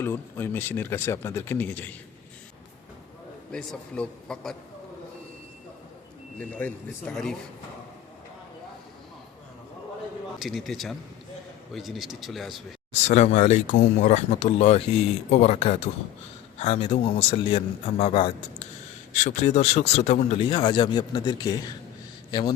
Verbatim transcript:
চলুন ওই মেশিনের কাছে আপনাদেরকে নিয়ে যাই। ليس فلوب فقط للعلم للتعريف নিতে চান ওই জিনিসটি চলে আসবে। আসসালামু আলাইকুম ওয়া রাহমাতুল্লাহি ওয়া বারাকাতুহু। হামিদু ওয়া মুসাল্লিয়ান আম্মা বা'দ। সুপ্রিয় দর্শক শ্রোতা মণ্ডলী, আজ আমি আপনাদেরকে এমন